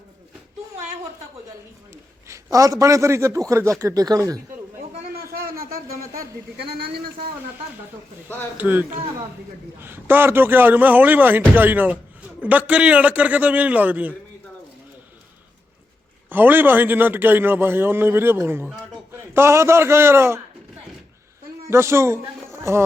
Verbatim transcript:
ਤੂੰ ਆਇਆ ਹੋਰ ਤਾਂ ਕੋਈ ਗੱਲ ਨਹੀਂ ਆ ਤਾਂ ਬਣੇ ਤੇਰੀ ਤੇ ਟੋਕਰੇ ਜਾ ਕੇ ਟੇਕਣਗੇ ਉਹ ਕਹਿੰਦਾ ਨਾ ਸਾਹ ਨਾ ਧਰਦਾ ਮੈਂ ਧਰ ਦਿੱਤੀ ਕਹਿੰਦਾ ਨਾਨੀ ਮੈਂ ਸਾਹ ਨਾ ਧਰਦਾ ਟੋਕਰੇ ਠੀਕ ਆਪਦੀ ਗੱਡੀ ਧਾਰ ਚੋ ਕੇ ਆ ਜਾ ਮੈਂ ਹੌਲੀ ਵਾਹੀ ਟਕਾਈ ਨਾਲ ਡੱਕਰ ਹੀ ਨਾ ਡੱਕਰ ਕੇ ਤਾਂ ਵੀ ਨਹੀਂ ਲੱਗਦੀਆਂ ਹੌਲੀ ਬਾਹੀਂ ਜਿੰਨਾ ਟਕਾਈ ਨਾਲ ਬਾਹੀਂ ਉਹਨਾਂ ਹੀ ਵਧੀਆ ਪਾਉਂਗਾ ਤਾਂ ਧਰ ਗਾ ਯਾਰ ਦੱਸੂ ਹਾਂ